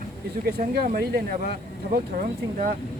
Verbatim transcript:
education का मरी लेना थबक थौरमसिंगदा